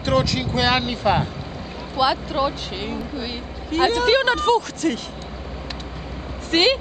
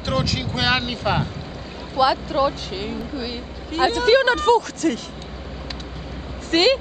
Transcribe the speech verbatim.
quattro o cinque anni fa. quattro, cinque, also vierhundertfünfzig. Sì?